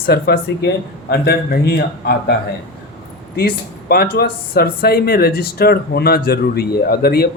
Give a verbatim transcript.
SARFAESI के under नहीं आता है। तीस पाँचवा सरसाई में रजिस्टर्ड होना ज़रूरी है। अगर ये